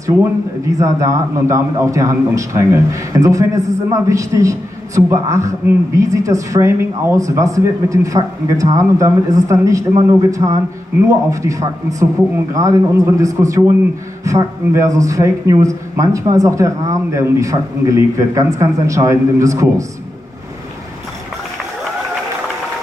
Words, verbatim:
dieser Daten und damit auch die Handlungsstränge. Insofern ist es immer wichtig zu beachten, wie sieht das Framing aus, was wird mit den Fakten getan, und damit ist es dann nicht immer nur getan, nur auf die Fakten zu gucken, und gerade in unseren Diskussionen Fakten versus Fake News, manchmal ist auch der Rahmen, der um die Fakten gelegt wird, ganz, ganz entscheidend im Diskurs.